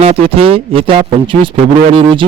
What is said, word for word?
येथे येत्या पंचवीस फेब्रुवारी रोजी